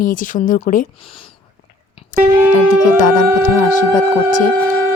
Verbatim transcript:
নিয়েছি সুন্দর করে। এদিকে দাদান প্রথমে আশীর্বাদ করছে।